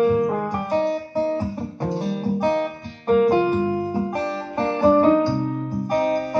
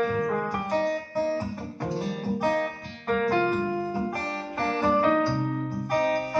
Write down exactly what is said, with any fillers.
(no speech)